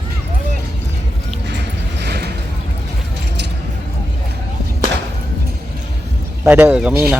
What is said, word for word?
ไรเดอร์ก็มีนะ